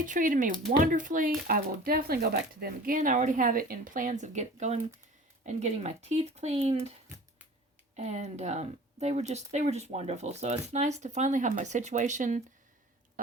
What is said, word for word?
They treated me wonderfully. I will definitely go back to them again. I already have it in plans of get going and getting my teeth cleaned. And um, they were just they were just wonderful. So it's nice to finally have my situation